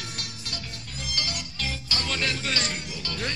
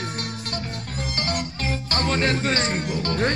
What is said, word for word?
I want that thing.